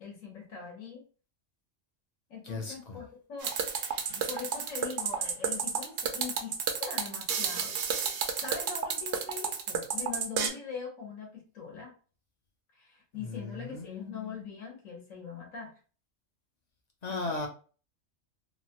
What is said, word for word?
él siempre estaba allí. Entonces, Qué asco. Por eso, por eso te digo, el tipo insistía demasiado. ¿Sabes lo último que hizo? Me mandó un video con una pistola diciéndole mm. que si ellos no volvían, que él se iba a matar. Ah.